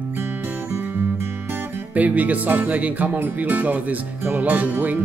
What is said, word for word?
Baby, we get started again. Come on, the Beatles flow with this Yellow Lozenge Wing.